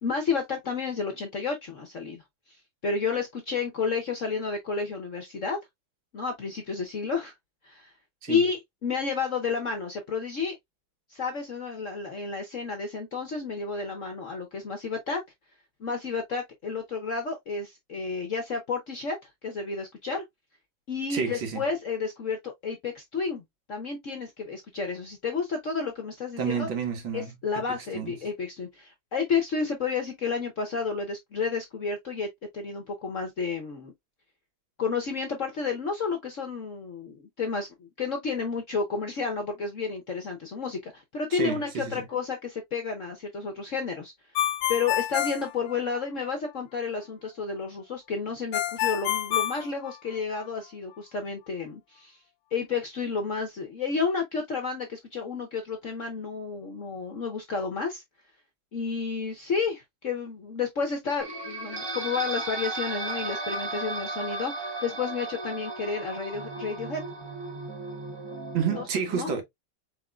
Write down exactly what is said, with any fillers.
Massive Attack también es del ochenta y ocho, ha salido. Pero yo la escuché en colegio, saliendo de colegio a universidad, ¿no? A principios de siglo. Sí. Y me ha llevado de la mano. O sea, Prodigy, ¿sabes? En la, la, en la escena de ese entonces me llevó de la mano a lo que es Massive Attack. Massive Attack, el otro grado es eh, ya sea Portishead, que has debido escuchar. Y sí, después sí, sí. he descubierto Aphex Twin. También tienes que escuchar eso. Si te gusta todo lo que me estás diciendo, también, también me suena es la base de Aphex Twin. Aphex Twin se podría decir que el año pasado lo he redescubierto y he, he tenido un poco más de um, conocimiento, aparte de no solo que son temas que no tienen mucho comercial, ¿no? Porque es bien interesante su música, pero tiene sí, una sí, que sí, otra sí. cosa que se pegan a ciertos otros géneros. Pero estás yendo por buen lado y me vas a contar el asunto esto de los rusos, que no se me ocurrió. Lo, lo más lejos que he llegado ha sido justamente Aphex Twin, lo más... Y hay una que otra banda que escucha uno que otro tema, no, no, no he buscado más. Y sí, que después está como van las variaciones, ¿no? Y la experimentación del sonido. Después me ha hecho también querer a Radio, Radiohead. ¿No? Sí, justo. ¿No?